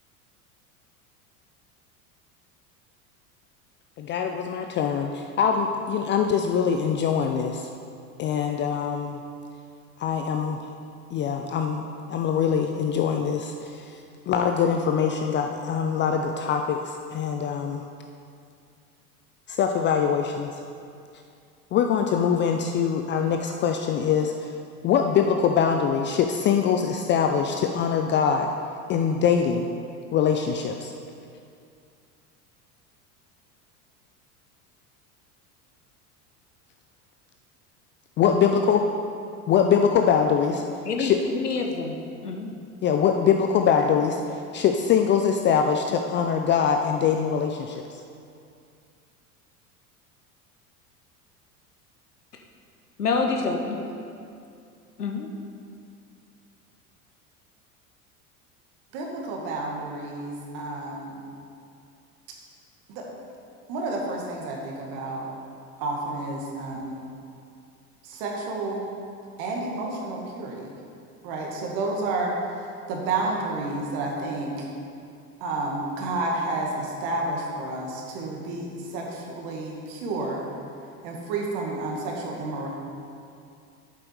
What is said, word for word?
I got it was my turn. I'm, you know, I'm just really enjoying this, and um, I am, yeah, I'm, I'm really enjoying this. A lot of good information, got um, a lot of good topics, and um, self-evaluations. We're going to move into our next question is, what biblical boundaries should singles establish to honor God in dating relationships? What biblical, what biblical boundaries? Any, should, any of them. Mm-hmm. Yeah, what biblical boundaries should singles establish to honor God in dating relationships? Melody, so. Mm-hmm. Biblical boundaries. Um, the, one of the first things I think about often is um, sexual and emotional purity, right? So those are the boundaries that I think um, God has established for us to be sexually pure and free from um, sexual immorality.